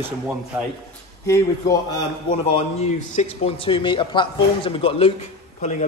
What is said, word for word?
In one take. Here we've got um, one of our new six point two metre platforms, and we've got Luke pulling a